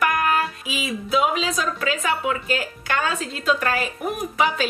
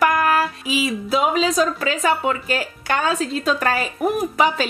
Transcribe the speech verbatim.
Y doble sorpresa porque cada sellito trae un papel